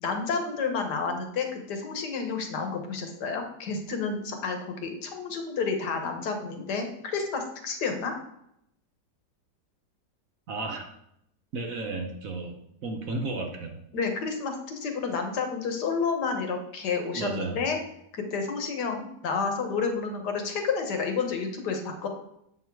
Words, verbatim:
남자분들만 나왔는데 그때 성시경이 혹시 나온 거 보셨어요? 게스트는 저 아 거기 청중들이 다 남자분인데 크리스마스 특집이었나? 아, 네네네. 저, 본 것 같아요. 네, 크리스마스 특집으로 남자분들 솔로만 이렇게 맞아요. 오셨는데 그때 성시경 나와서 노래 부르는 거를 최근에 제가 이번 주 유튜브에서 봤거든요.